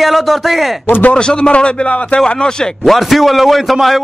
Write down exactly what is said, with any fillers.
loo doortay ee war doorashadu mar hore bilaabatay wax noo sheeg waartii wala weyn tamahay